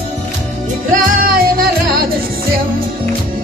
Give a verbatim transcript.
играя на радость всем.